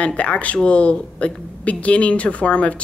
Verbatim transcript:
and the actual like beginning to form of